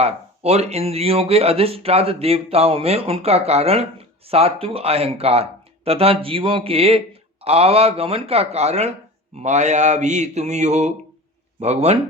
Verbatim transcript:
और इंद्रियों के अधिष्ठात्र देवताओं में उनका कारण सात्विक अहंकार तथा जीवों के आवागमन का कारण माया भी तुम ही हो। भगवान